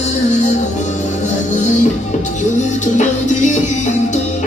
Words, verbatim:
(no speech)